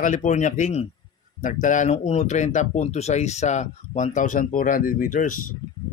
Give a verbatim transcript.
California King nagtala ng one thirty point two six sa one thousand four hundred meters.